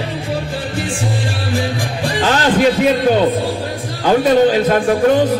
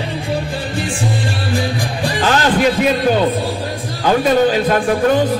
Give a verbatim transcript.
Ah, sí es cierto. Ahorita el Santo Cruz